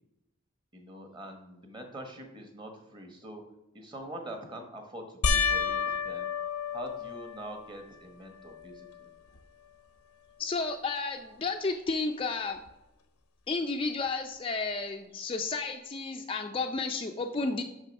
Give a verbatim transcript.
you know, and the mentorship is not free. So if someone that can't afford to pay for it, then how do you now get a mentor basically? So, uh, don't you think uh, individuals, uh, societies, and government should open the